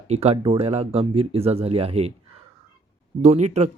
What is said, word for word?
एका डोळ्याला गंभीर इजा झाली आहे. दोन्ही ट्रक